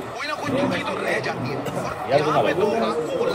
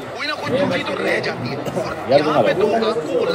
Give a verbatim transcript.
Buena oportunidad para ella. Inmortal, Betuga,